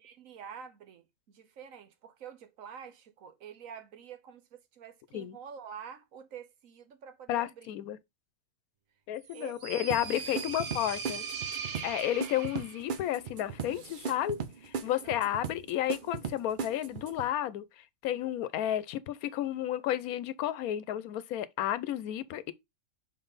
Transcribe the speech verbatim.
ele abre diferente, porque o de plástico, ele abria como se você tivesse que Sim. enrolar o tecido para poder pra abrir. Cima. Esse não, Esse... ele abre feito uma porta. É, ele tem um zíper assim na frente, sabe? Você abre e aí quando você monta ele, do lado tem um, é, tipo, fica uma coisinha de correr. Então você abre o zíper e